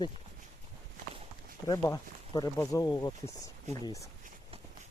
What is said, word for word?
треба перебазовуватись у ліс.